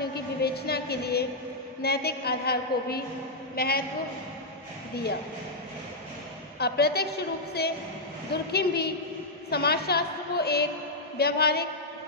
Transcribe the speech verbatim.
की विवेचना के लिए नैतिक आधार को भी महत्व दिया। अप्रत्यक्ष रूप से दुर्खिम भी समाजशास्त्र को एक व्यवहारिक